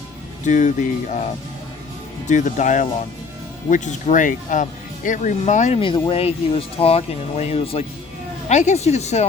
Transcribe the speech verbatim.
do the uh, do the dialogue, which is great. Um, it reminded me of the way he was talking and the way he was like, I guess you could say